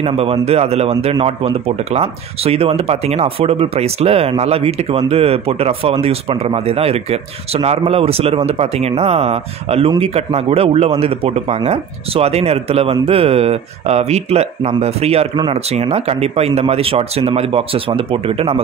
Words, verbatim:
நம்ம வந்து அதில் வந்து நாட் வந்து போட்டுக்கலாம். ஸோ இது வந்து பார்த்திங்கன்னா அஃபோர்டபுள் ப்ரைஸில் நல்லா வீட்டுக்கு வந்து போட்டு ரஃபாக வந்து யூஸ் பண்ணுற மாதிரி தான் இருக்குது. ஸோ நார்மலாக ஒரு சிலர் வந்து பார்த்திங்கன்னா லுங்கி கட்டினா கூட உள்ளே வந்து இது போட்டுப்பாங்க. ஸோ அதே நேரத்தில் வந்து வீட்டில் நம்ம ஃப்ரீயாக இருக்கணும்னு நினச்சிங்கன்னா கண்டிப்பாக இந்த மாதிரி ஷார்ட்ஸ் இந்த மாதிரி பாக்ஸஸ் வந்து போட்டுக்கிட்டு நம்ம